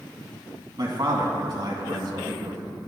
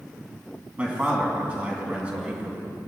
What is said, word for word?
My father replied Lorenzo eagerly.